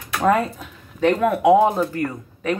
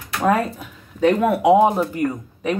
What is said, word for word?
right? They want all of you. They